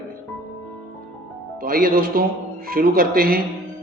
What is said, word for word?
तो आइए दोस्तों शुरू करते हैं